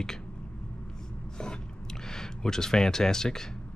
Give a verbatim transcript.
which is fantastic.